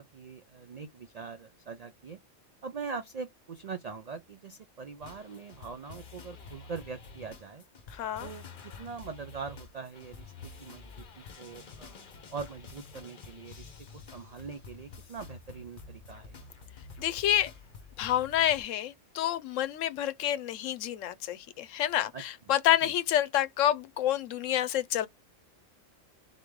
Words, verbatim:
बहुत ही अ, नेक विचार साझा किए। अब मैं आपसे पूछना चाहूँगा कि जैसे परिवार में भावनाओं को अगर खुलकर व्यक्त किया जाए, हाँ। तो कितना मददगार होता है ये रिश्ते की मज़बूती को अ, और मजबूत करने के लिए, रिश्ते को सँभालने के लिए कितना बेहतरीन तरीका है ये? देखिए, भावनाएँ हैं तो मन में भर के नहीं जीना चाहिए, है ना? अच्छा, पता जी। नहीं चलता कब कौन दुनिया से चल